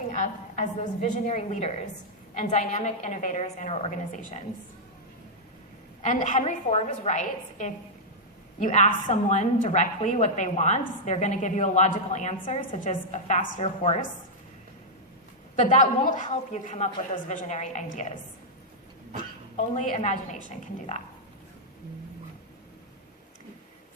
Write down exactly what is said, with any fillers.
up as those visionary leaders and dynamic innovators in our organizations. And Henry Ford was right. If you ask someone directly what they want, they're going to give you a logical answer, such as a faster horse. But that won't help you come up with those visionary ideas. Only imagination can do that.